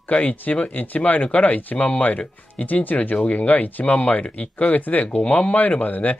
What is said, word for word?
が いち, いちマイルからいちまんマイル。いちにちの上限がいちまんマイル。いっかげつでごまんマイルまでね、